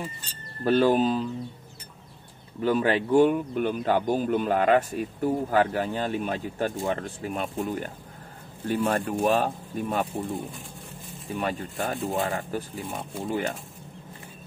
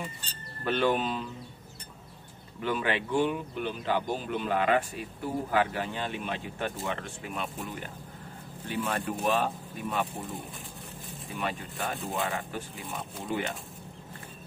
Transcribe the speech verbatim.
belum belum regul, belum tabung, belum laras itu harganya lima juta dua ratus lima puluh ya. lima dua lima puluh. lima juta dua ratus lima puluh ya.